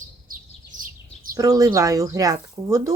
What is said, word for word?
проливаю грядку водою.